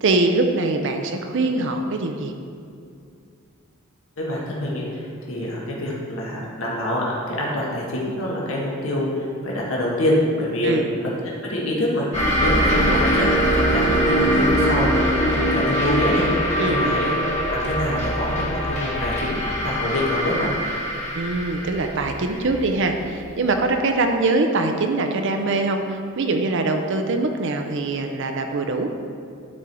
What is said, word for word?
Thì lúc này bạn sẽ khuyên họ cái điều gì? Với bản thân mình ấy, thì, à, cái việc là đảm bảo, à, cái an toàn tài chính nó là cái mục tiêu phải đặt ra đầu tiên, bởi vì, à, Ừm. vật chất quyết định ý thức mà. Nếu mà không có hỗ trợ thì chắc chắn là cái mục tiêu sau nó trở nên vô nghĩa đi. Mình Ừm. phải làm thế nào để có một cái nguồn tài chính thật ổn định và tốt hơn. Ừm, tức là tài chính trước đi ha. Nhưng mà có đó cái ranh giới tài chính nào cho đam mê hông? Ví dụ như là đầu tư tới mức nào thì, à, là là vừa đủ?